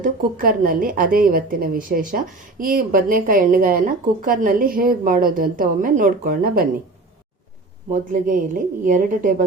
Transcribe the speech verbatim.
ಕುಕ್ಕರ್ನಲ್ಲಿ ಅದೇ ಇವತ್ತಿನ ವಿಶೇಷ. ಈ ಬದನೆಕಾಯಿ ಎಣ್ಣೆಗಾಯನ್ನ ಕುಕ್ಕರ್ನಲ್ಲಿ ಹೇಗೆ ಮಾಡೋದು ಅಂತ ಒಮ್ಮೆ ನೋಡ್ಕೊಳ್ಳೋಣ ಬನ್ನಿ. ಮೊದಲಿಗೆ ಇಲ್ಲಿ ಎರಡು ಟೇಬಲ್